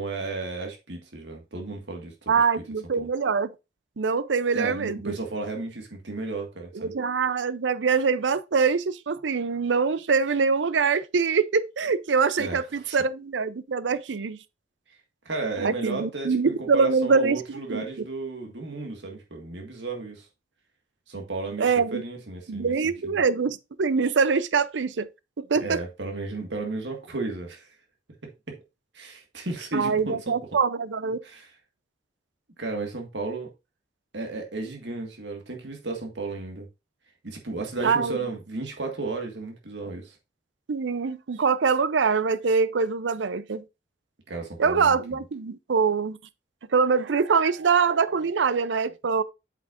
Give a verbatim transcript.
É as pizzas, velho. Todo mundo fala disso, todas as Ai, pizzas de não São tem Paulo. melhor. Não tem melhor É, o mesmo. pessoal fala realmente isso, que não tem melhor, cara, sério. Já, já viajei bastante, tipo assim, não teve nenhum lugar que, que eu achei que a É. pizza era melhor do que a daqui. Cara, é Aqui, melhor até, tipo, em pelo menos comparação a a gente outros lugares do, do mundo, sabe? Tipo, é meio bizarro isso. São Paulo é meio É, referência nesse, nesse é isso sentido. mesmo. Tipo assim, nisso a gente capricha. É, pelo menos, pelo menos uma coisa. Tem que ser de Ai, já bom São tô Paulo. fome agora. Cara, mas São Paulo é, é, é gigante, velho. Tem que visitar São Paulo ainda. E, tipo, a cidade Ai, funciona vinte e quatro horas, é muito bizarro isso. sim, em qualquer lugar vai ter coisas abertas. Cara, São Eu Paulo é gosto, muito. né? que, Tipo, pelo menos, principalmente da, da culinária, né? Tipo,